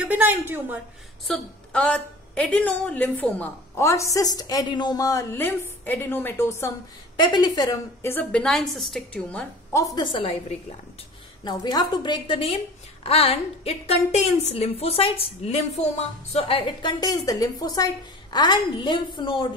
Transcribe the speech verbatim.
benign tumor. So uh, adenolymphoma or cyst adenoma, lymphadenopatosum papilliferum is a benign cystic tumor of the salivary gland. Now we have to break the name, and it contains lymphocytes, lymphoma. So uh, it contains the lymphocyte and lymph node